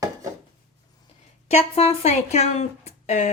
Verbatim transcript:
quatre cent cinquante